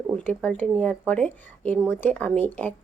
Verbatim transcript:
উল্টে পাল্টে নেওয়ার পরে এর মধ্যে আমি এক